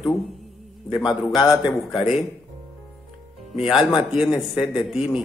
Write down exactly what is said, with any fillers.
Tú, de madrugada te buscaré, mi alma tiene sed de ti, mi